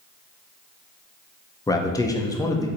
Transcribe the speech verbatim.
Gravitation is one of the